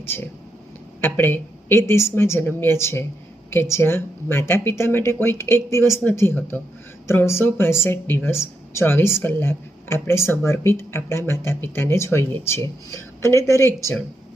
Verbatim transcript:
છે. આપણે એ દેશમાં જન્મ્યા છે કે જ્યાં માતા પિતા માટે કોઈક એક દિવસ નથી હોતો. ત્રણસો પાંસઠ દિવસ ચોવીસ કલાક આપણે સમર્પિત આપણા માતા પિતાને જ હોઈએ છીએ. અને દરેક જણ